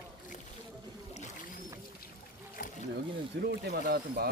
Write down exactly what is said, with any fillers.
여기는 들어올 때마다 좀 마